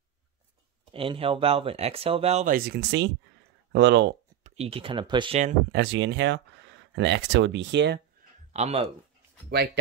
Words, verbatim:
inhale valve and exhale valve. As you can see, a little, you can kind of push in as you inhale, and the exhale would be here. I'm going to write down